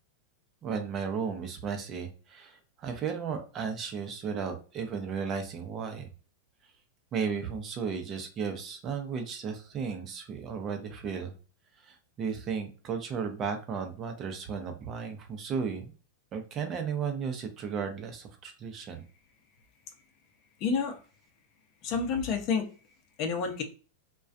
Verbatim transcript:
When my room is messy, I feel more anxious without even realizing why. Maybe feng shui just gives language to things we already feel. Do you think cultural background matters when applying feng shui? Or can anyone use it regardless of tradition? You know, sometimes I think anyone can